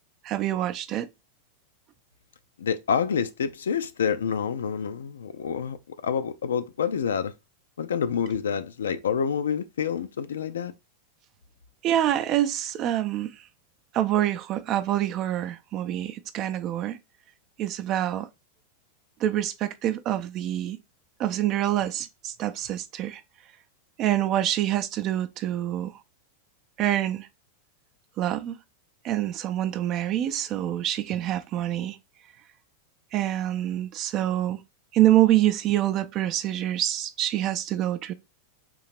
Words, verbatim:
Have you watched it? The ugly stepsister? No, no, no. Wha- About, about what is that? What kind of movie is that? It's like horror movie, film, something like that. Yeah, it's um a body hor- a body horror movie. It's kind of gore. It's about the perspective of the of Cinderella's stepsister and what she has to do to earn love and someone to marry so she can have money. And so in the movie you see all the procedures she has to go through